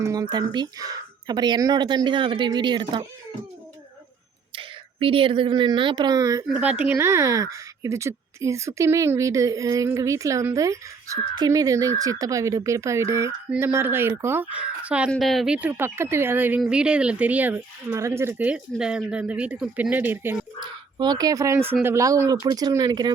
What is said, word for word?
அவன் தம்பி. அப்புறம் என்னோடய தம்பி தான் அதை போய் வீடியோ எடுத்தான். வீடியோ எடுத்துக்கணுன்னா அப்புறம் இந்த பார்த்திங்கன்னா இது சுத் இது சுற்றியுமே எங்கள் வீடு. எங்கள் வீட்டில் வந்து சுற்றியுமே இது வந்து எங்கள் சித்தப்பா வீடு, பெரியப்பா வீடு இந்த மாதிரி தான் இருக்கும். ஸோ அந்த வீட்டுக்கு பக்கத்து அது எங்கள் வீடே இதில் தெரியாது, மறைஞ்சிருக்கு. இந்த இந்த இந்த வீட்டுக்கு பின்னாடி இருக்குது. ஓகே ஃப்ரெண்ட்ஸ், இந்த விலாக் உங்களுக்கு பிடிச்சிருக்குன்னு நினைக்கிறேன்.